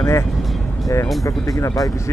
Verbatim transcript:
ね、えー、本格的なバイクシ